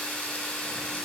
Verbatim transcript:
(no speech)